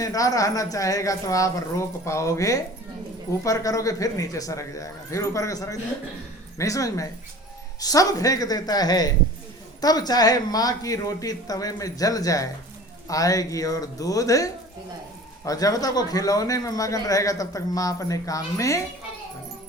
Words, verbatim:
रहना चाहेगा तो आप रोक पाओगे, ऊपर करोगे फिर नीचे सरक जाएगा, फिर ऊपर का सरक जाएगा। नहीं समझ में? सब फेंक देता है, तब चाहे माँ की रोटी तवे में जल जाए आएगी और दूध, और जब तक वो खिलौने में मगन रहेगा तब तक माँ अपने काम में